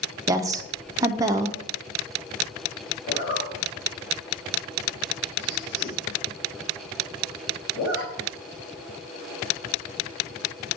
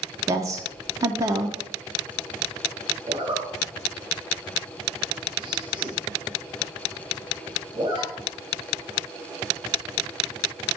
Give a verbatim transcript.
That's a bell.